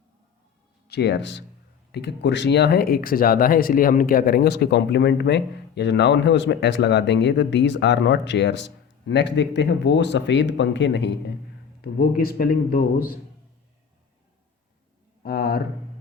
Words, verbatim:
Chairs, ठीक है, कुर्सियाँ हैं, एक से ज़्यादा हैं, इसलिए हमने क्या करेंगे उसके कॉम्प्लीमेंट में या जो नाउन है उसमें एस लगा देंगे, तो these are not chairs. Next देखते हैं, वो सफ़ेद पंखे नहीं हैं, तो वो की स्पेलिंग दोज आर